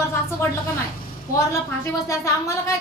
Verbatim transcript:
सासू पडलं का नाही, पोरला फाशी बसली असते आम्हाला काय